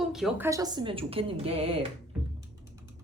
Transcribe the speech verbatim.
기억하셨으면 좋겠는 게